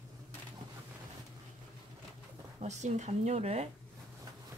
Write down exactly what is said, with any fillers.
워싱 담요를